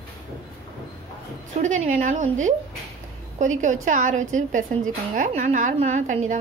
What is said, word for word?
சுடு தண்ணி வேணாலும் வந்து கொதிக்க வச்சு ஆற வச்சு பிசைஞ்சுக்கோங்க. நான் நார்மலான தண்ணி தான்